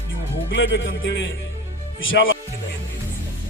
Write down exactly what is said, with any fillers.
ನೀವು ಹೋಗಲೇಬೇಕಂತೇಳಿ ವಿಶಾಲ